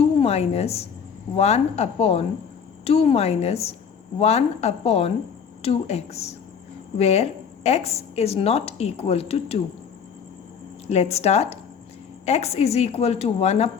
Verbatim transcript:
two minus one upon two minus one upon two x, where x is not equal to two. Let's start. X is equal to one upon